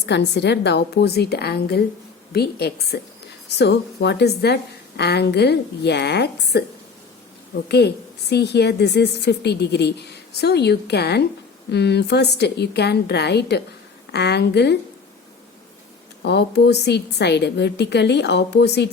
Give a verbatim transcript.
consider the opposite angle be x. So what is that? Angle x. Okay, see here, this is fifty degree. So you can um, first you can write angle opposite side, vertically opposite